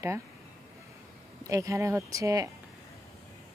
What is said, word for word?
এখানে হচ্ছে